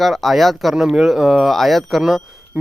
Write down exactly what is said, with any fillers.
आयात करणं मिळ आयात करणं